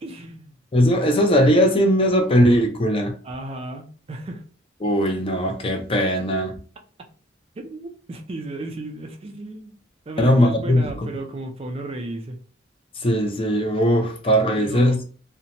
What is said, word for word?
Eso, eso salía así en esa película. Ajá. Uy, no, qué pena. Sí, sí, sí, sí. La Era película es buena, maluco. pero como para uno reírse. Sí, sí, uff, para Pero, veces.